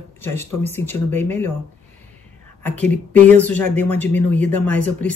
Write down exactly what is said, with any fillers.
já estou me sentindo bem melhor. Aquele peso já deu uma diminuída, mas eu preciso